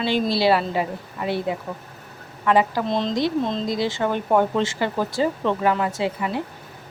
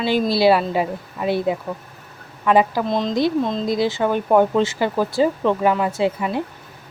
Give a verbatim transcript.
এই মিলের আন্ডারে। আর এই দেখো আর একটা মন্দির, মন্দিরে সবাই পরিষ্কার করছে, প্রোগ্রাম আছে এখানে।